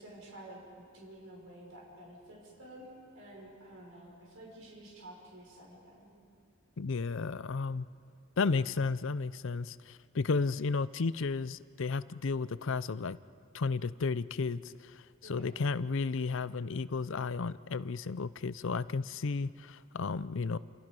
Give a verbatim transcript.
going to try to do it in a way that benefits them. And I don't know, I feel like you should just talk to your son again. Yeah, um, that makes sense. That makes sense. Because, you know, teachers, they have to deal with a class of like twenty to thirty kids. So they can't really have an eagle's eye on every single kid. So I can see, um, you know,